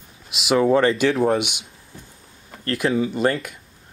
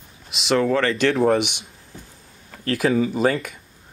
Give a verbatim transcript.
So what I did was, you can link